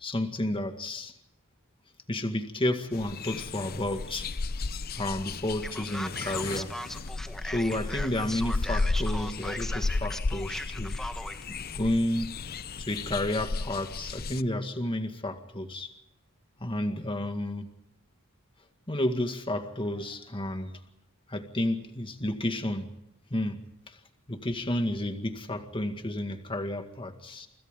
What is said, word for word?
something that we should be careful and thoughtful about um, before It will choosing a not be held career. responsible for So any I think there are impairments many or damage factors, caused by like little excessive exposure factors to the to following. going to a career path. I think there are so many factors, and um, one of those factors, and I think is location. Hmm. Location is a big factor in choosing a career path.